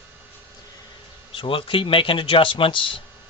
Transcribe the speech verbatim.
So we'll keep making adjustments